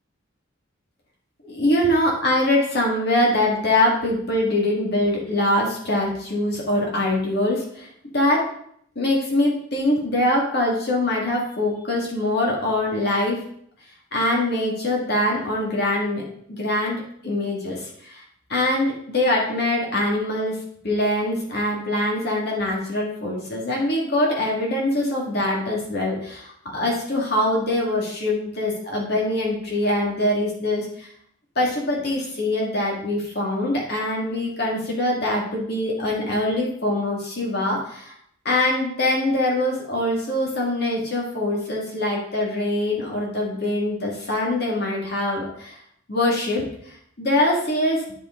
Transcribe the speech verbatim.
You know, I read somewhere that their people didn't build large statues or ideals. That makes me think their culture might have focused more on life and nature than on grand grand images. And they admired animals, plants and plants and the natural forces. And we got evidences of that as well, as to how they worship this uh, banyan tree, and there is this Pashupati seal that we found, and we consider that to be an early form of Shiva. And then there was also some nature forces like the rain or the wind, the sun they might have worshipped. Their seals